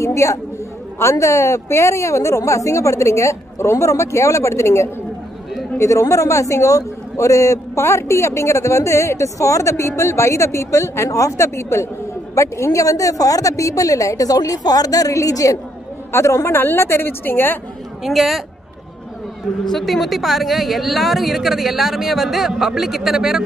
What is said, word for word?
India அந்த பேரைய வந்து ரொம்ப அசிங்கப்படுத்துறீங்க, ரொம்ப ரொம்ப கேவலப்படுத்துறீங்க. இது ரொம்ப ரொம்ப அசிங்கம். ஒரு பார்ட்டி அப்படிங்கறது வந்து it is for the people, by the people and of the people. But இங்க வந்து ஃபார் த பீப்புள் இல்ல, it is only for the religion. அது ரொம்ப நல்லா தெரிவிச்சிட்டீங்க. இங்க சுத்தி முத்தி பாருங்க, எல்லாரும் இருக்கிறது எல்லாருமே வந்து பப்ளிக் இத்தனை பேரை